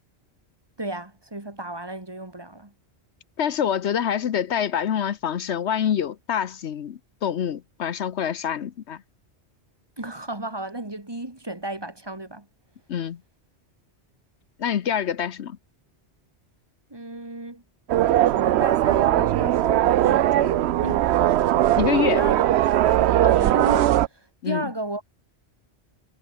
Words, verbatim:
对呀，所以说打完了你就用不了了。但是我觉得还是得带一把用来防身，万一有大型动物晚上过来杀你怎么办？好吧，好吧，那你就第一选带一把枪，对吧？嗯，那你第二个带什么？嗯，我只能带三幺五，一个月。哦，天呐，第二嗯个我